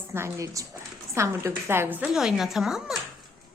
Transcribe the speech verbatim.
anneciğim. Sen burada güzel güzel oyna, tamam mı?